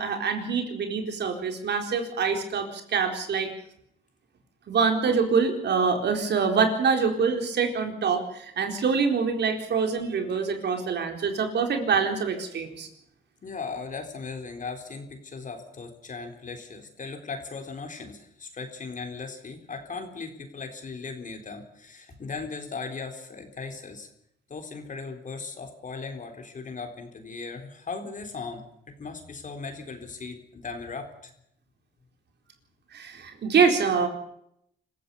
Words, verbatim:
uh, and heat beneath the surface. Massive ice cups caps like Vantajokul, uh, uh, s- uh, Vatnajökull sit on top and slowly moving like frozen rivers across the land. So it's a perfect balance of extremes. Yeah, oh, that's amazing. I've seen pictures of those giant glaciers. They look like frozen oceans, stretching endlessly. I can't believe people actually live near them. Then there's the idea of uh, geysers, those incredible bursts of boiling water shooting up into the air. How do they form? It must be so magical to see them erupt. Yes, uh,